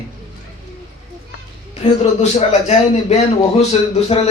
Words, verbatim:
फिर दूसऱ्याला ज्याने बेन वहू से दूसऱ्याला